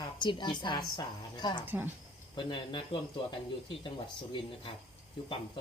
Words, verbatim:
จิตอาสานะครับเพื่อนนัดร่วมตัวกันอยู่ที่จังหวัดสุรินทร์นะครับอยู่ปั๊ม